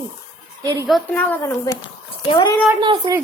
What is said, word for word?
ఎరిగొత్తున్నావు కదా నువ్వే ఎవరైనా